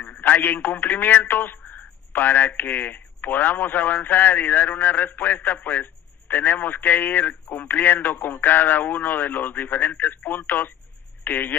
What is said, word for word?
haya incumplimientos para que podamos avanzar y dar una respuesta, pues tenemos que ir cumpliendo con cada uno de los diferentes puntos que ya